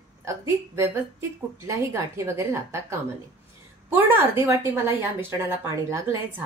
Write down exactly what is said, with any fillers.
अगदी व्यवस्थित कुठल्याही गाठी वगैरे लागता कामा नये. पूर्ण अर्धी वाटी मला या मिश्रणाला पाणी लागलंय.